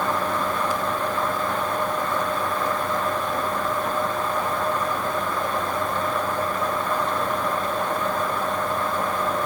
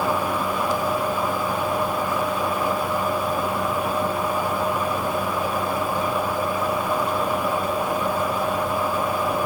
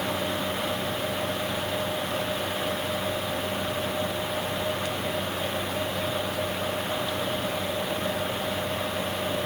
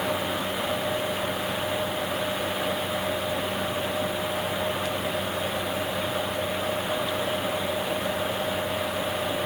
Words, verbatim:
(no speech)